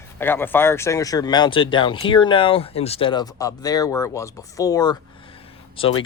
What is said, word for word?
I got my fire extinguisher mounted down here now instead of up there where it was before. So we